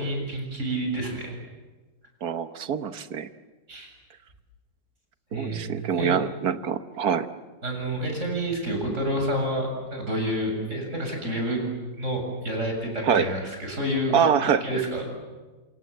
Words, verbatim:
にピンキリですね。ああ、そうなんですね。そうですね。でもや、えなんか、はい。あの、え、ちなみにですけど、小太郎さんは、なんかどういう、え、なんかさっきウェブのやられてたみたはい。いなんですけど、そういうこああ、関係ですはか？